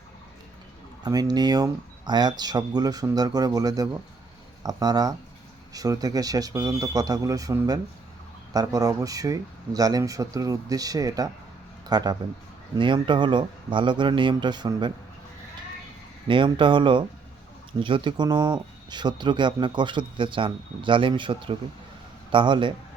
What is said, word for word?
আমি নিয়ম আয়াত সবগুলো সুন্দর করে বলে দেব, আপনারা শুরু থেকে শেষ পর্যন্ত কথাগুলো শুনবেন, তারপর অবশ্যই জালিম শত্রুর উদ্দেশ্যে এটা খাটাবেন। নিয়মটা হলো, ভালো করে নিয়মটা শুনবেন। নিয়মটা হলো, যদি কোনো শত্রুকে আপনি কষ্ট দিতে চান, জালিম শত্রুকে, তাহলে